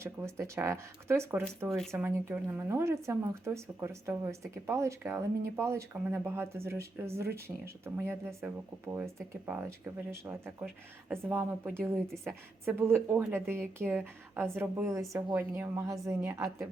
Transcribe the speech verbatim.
вистачає. Хтось користується манікюрними ножицями, хтось використовує ось такі палички, але міні-паличка мене багато зручніше, тому я для себе купую ось такі палички, вирішила також з вами поділитися. Це були огляди, які зробили сьогодні в магазині АТБ.